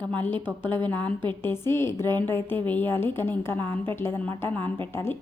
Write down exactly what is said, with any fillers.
ఇంకా మళ్ళీ పప్పులు అవి నానపెట్టేసి గ్రైండర్ అయితే వేయాలి, కానీ ఇంకా నానపెట్టలేదనమాట, నానపెట్టాలి.